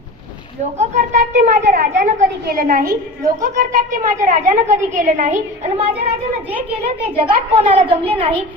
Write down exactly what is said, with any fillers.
लोक करतात ते माझ्या राजानं कधी केलं नाही, लोक करतात ते माझ्या राजानं कधी केलं नाही, आणि माझ्या राजानं जे केलं ते जगात कोणाला जमले नाही.